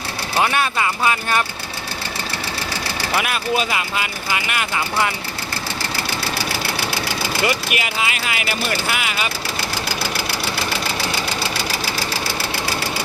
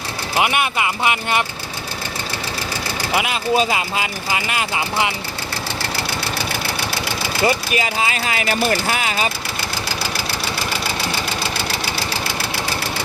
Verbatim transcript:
ล้อหน้าสามพันครับล้อหน้าคู่ละสามพันคันหน้าสามพันชุดเกียร์ท้ายไฮเนี่ยหมื่นห้าครับ